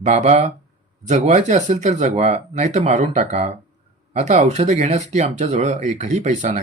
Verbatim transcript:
बाबा, जगवायचे असेल तर जगवा, नाही तर मारून टाका. आता औषधं घेण्यासाठी आमच्याजवळ एकही पैसा नाही.